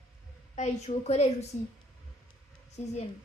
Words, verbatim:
Ah, je suis au collège aussi. Sixième.